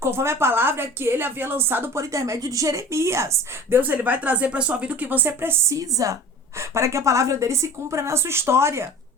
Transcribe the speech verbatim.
Conforme a palavra que ele havia lançado por intermédio de Jeremias. Deus, ele vai trazer para sua vida o que você precisa, para que a palavra dele se cumpra na sua história.